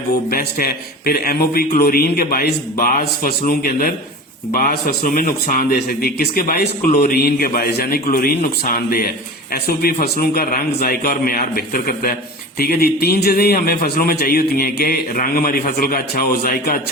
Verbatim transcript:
वो बेस्ट है। फिर एमओपी क्लोरीन के बाइस बास फसलों के अंदर बास फसलों में नुकसान दे सकती है। किसके बाइस? क्लोरीन के बाइस, यानी क्लोरीन नुकसानदेह है। एसओपी फसलों का रंग, जायका और म्यार बेहतर करता है। ठीक है जी, तीन चीजें हमें फसलों में चाहिए होती हैं कि रंग हमारी फसल का अच्छा हो, जायका अच्छा